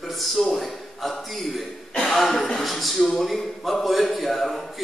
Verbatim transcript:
persone attive alle decisioni, ma poi è chiaro che